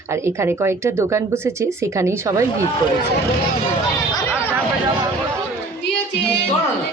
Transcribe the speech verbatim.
আর এখানে কয়েকটা দোকান বসেছে, সেখানেই সবাই ভিড় করেছে।